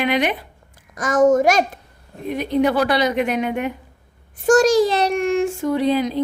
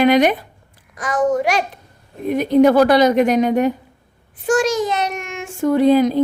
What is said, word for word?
என்னது? औरत. இந்த போட்டோல இருக்குது என்னது? சூரியன். சூரியன்.